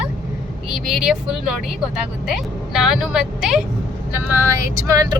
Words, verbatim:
ಈ video full ನೋಡಿ ಗೊತ್ತಾಗುತ್ತೆ. ನಾನು ಮತ್ತೆ ನಮ್ಮ ಯಜಮಾನ್ರು